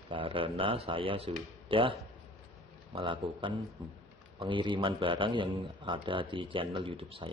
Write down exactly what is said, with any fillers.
karena saya sudah melakukan pengiriman barang yang ada di channel YouTube saya.